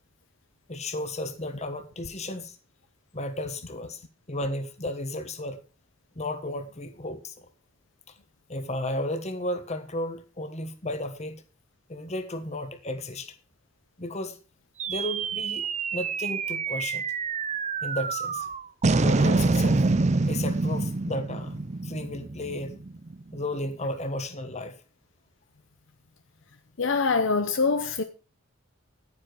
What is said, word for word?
It shows us that our decisions matters to us, even if the results were not what we hoped for. If uh, everything were controlled only by the faith, regret would not exist because there would be nothing to question in that sense. Regret itself is a proof that uh, free will play a role in our emotional life. Yeah, I also feel